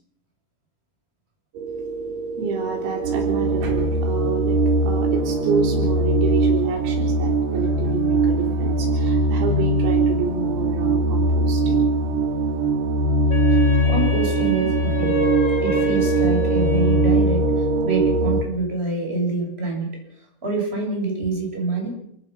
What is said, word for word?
Yeah, that's admirable. Uh, like uh, it's those small individual actions that collectively make a difference. I have been trying to do more uh, composting. Composting is great. It feels like a very direct way to contribute to a healthier planet. Are you finding it easy to manage?